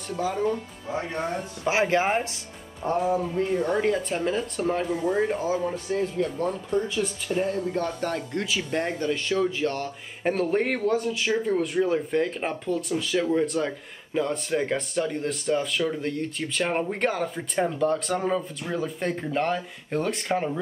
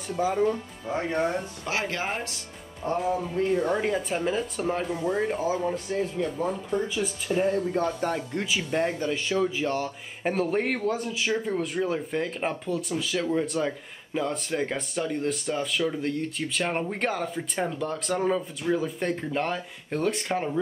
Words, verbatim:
Subaru. Bye guys. Bye guys. Um, we already at ten minutes, so I'm not even worried. All I want to say is we had one purchase today. We got that Gucci bag that I showed y'all, and the lady wasn't sure if it was real or fake, and I pulled some shit where it's like, no, it's fake. I study this stuff, showed her the YouTube channel. We got it for ten bucks. I don't know if it's real or fake or not. It looks kind of real.